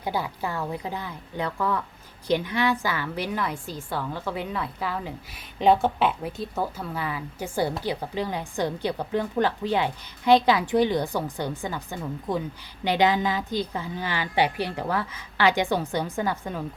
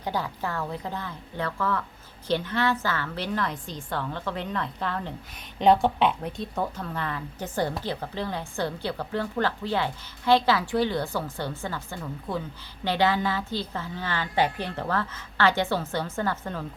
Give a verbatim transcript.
กระดาษกาวไว้ก็ได้แล้วก็เขียนห้าสามเว้นหน่อยสี่สองแล้วก็เว้นหน่อยเก้าหนึ่งแล้วก็แปะไว้ที่โต๊ะทำงานจะเสริมเกี่ยวกับเรื่องอะไรเสริมเกี่ยวกับเรื่องผู้หลักผู้ใหญ่ให้การช่วยเหลือส่งเสริมสนับสนุนคุณในด้านหน้าที่การงานแต่เพียงแต่ว่าอาจจะส่งเสริมสนับสนุน